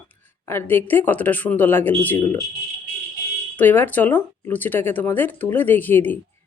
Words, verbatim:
আর দেখতে কতটা সুন্দর লাগে লুচিগুলো। তো এবার চলো লুচিটাকে তোমাদের তুলে দেখিয়ে দিই।